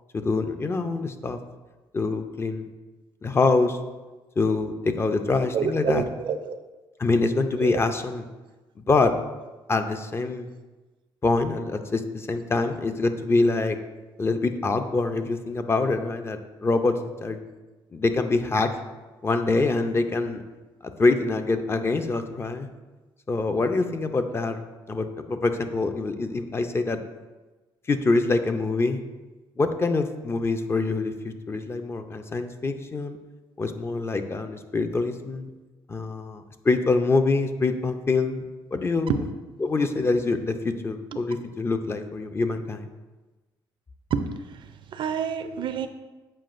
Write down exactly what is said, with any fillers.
to do you know the stuff to clean the house, to take out the trash, things like that. I mean, it's going to be awesome, but at the same point, and at the the same time, it's going to be like a little bit awkward if you think about it, right? That robots are they can be hacked one day and they can uh, threaten ag- against us, right? So, what do you think about that? About, for example, if, if I say that future is like a movie, what kind of movie is for you? The future is like more kind of science fiction, or it's more like um, spiritualism, uh, spiritual movie, spiritual film. What do you, what would you say that is your, the future? How does the future look like for you, humankind? I really